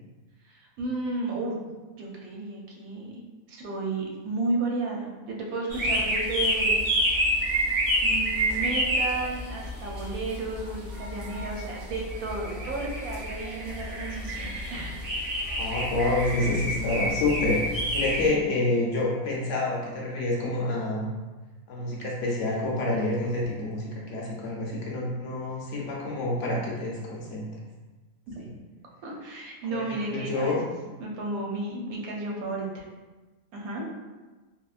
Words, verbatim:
Mm, uf, yo creería que soy muy variada. Yo te puedo escuchar desde mm, metal hasta boleros, música llanera, o sea, de todo, todo lo que haya ahí en esa transición. Ah, wow, eso, eso está súper. Mira que eh, yo pensaba que te referías como a, a música especial, como para leer, no sé, tipo música clásica o algo así, que no, no sirva como para que te desconcentres. Sí. Por No, mire ejemplo, que a yo, veces me pongo mi, mi canción favorita. Ajá.